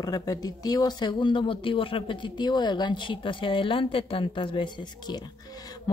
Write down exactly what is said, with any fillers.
repetitivo, segundo motivo repetitivo, el ganchito hacia adelante tantas veces quieran.